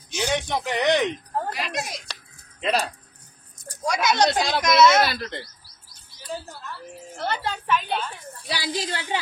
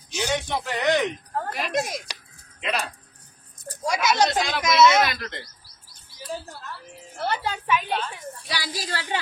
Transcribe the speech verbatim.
Anji